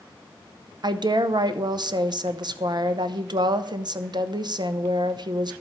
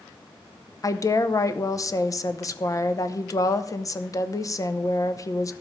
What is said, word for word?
I dare right well say, said the squire, that he dwelleth in some deadly sin whereof he was